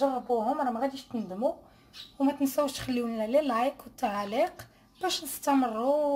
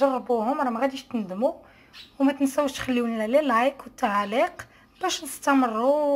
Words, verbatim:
جربوهم راه ما غاديش تندموا. وما تنساوش تخليو لنا لي لايك والتعاليق باش نستمروا